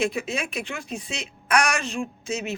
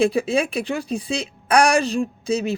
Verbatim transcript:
quelque il y a quelque chose qui s'est ajouté, mais il